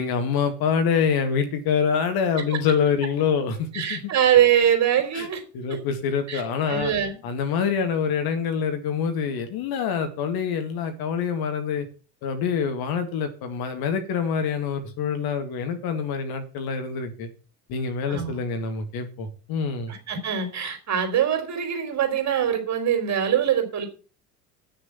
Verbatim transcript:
எங்க அம்மா பாட, என் வீட்டுக்கார் ஆட அப்படின்னு சொல்ல வரீங்களோ? அதேதாங்க. சிறப்பு, சிறப்பு. ஆனா, அ. அந்த மாதிரியான ஒரு இடங்கள்ல இருக்கும்போது, எல்லா தொல்லையும், எல்லா கவலையும் மறந்து, அப்படியே வானத்தில இப்ப ம மிதக்கிற மாரியான ஒரு சூழலா இருக்கும். எனக்கும் அந்த மாரி நாட்கள்லாம் இருந்திருக்கு. நீங்க மேல ஆமா. சொல்லுங்க நம்ம கேட்போம். ம். அத பொறுத்தவரைக்கும் நீங்க பார்த்தீங்கன்னா, அவருக்கு வந்து இந்த அலுவலக தொல்